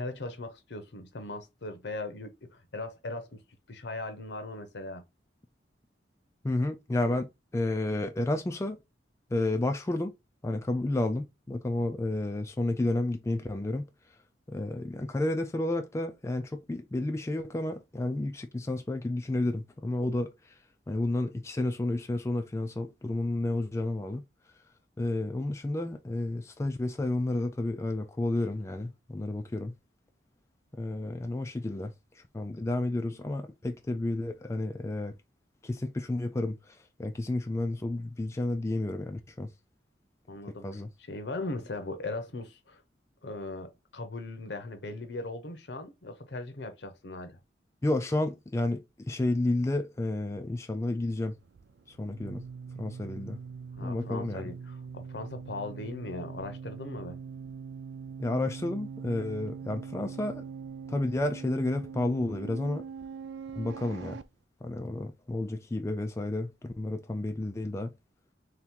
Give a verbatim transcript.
Nerede çalışmak istiyorsun? İşte master veya Erasmus yurt dışı hayalin var mı mesela? Hı hı. Ya ben eee, Erasmus'a eee, başvurdum. Hani kabul aldım. Bakalım o eee, sonraki dönem gitmeyi planlıyorum. Eee, yani kariyer hedefleri olarak da yani çok bir, belli bir şey yok ama yani bir yüksek lisans belki düşünebilirim. Ama o da hani bundan iki sene sonra, üç sene sonra finansal durumunun ne olacağına bağlı. Eee, onun dışında eee, staj vesaire onlara da tabii hala kovalıyorum yani. Onlara bakıyorum. Eee, yani o şekilde şu an devam ediyoruz ama pek de böyle hani eee, kesinlikle şunu yaparım. Yani kesinlikle şu mühendis olabileceğim de diyemiyorum yani şu an pek Anladım. fazla. Şey var mı mesela bu Erasmus e, kabulünde hani belli bir yer oldu mu şu an? Yoksa tercih mi yapacaksın hala? Yok şu an yani şey Lille'de eee, inşallah gideceğim sonraki dönem. Fransa Lille'de. Ha, Ama bakalım Fransa. yani. Aa, Fransa pahalı değil mi ya? Araştırdın mı be? Ya araştırdım. Eee, yani Fransa tabii diğer şeylere göre pahalı oluyor biraz ama bakalım ya. Hani orada ne olacak hibe vesaire durumları tam belli değil daha.